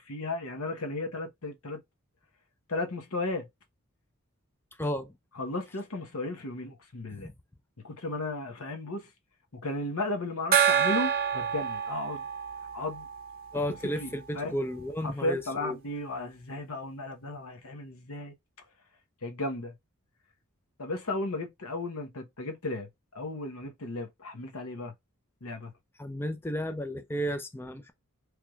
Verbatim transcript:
فيها، يعني انا كان هي ثلاث ثلاث ثلاث مستويات. اه خلصت يا اسطى مستويين في يومين اقسم بالله، من كتر ما انا فاهم. بص وكان المقلب اللي ما اعرفش اعمله بتجنن، اقعد اقعد اه تلف البيت كله. يا نهار اسود طبعا دي ازاي بقى، والمقلب ده طب هيتعمل ازاي؟ كانت جامده. طب بس اول ما جبت اول ما انت انت جبت لاب اول ما جبت اللاب حملت عليه بقى لعبه. حملت لعبة اللي هي اسمها